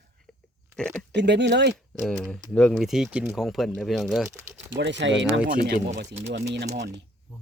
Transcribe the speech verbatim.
กินแบบนี้เลยเออเรื่องวิธีกินของเพิ่นเด้อพี่น้องเด้อบ่ได้ใช้น้ำร้อนเนี่ยบ่ว่าสิ่งที่ว่ามีน้ำร้อนนี่